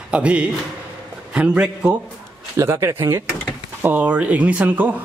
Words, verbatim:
अभी hand brake को लगा के रखेंगे और इग्निशन को